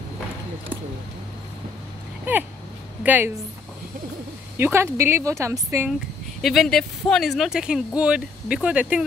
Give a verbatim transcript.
Hey, guys, you can't believe what I'm seeing. Even the phone is not taking good because the thing